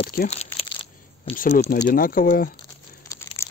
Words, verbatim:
Абсолютно одинаковые.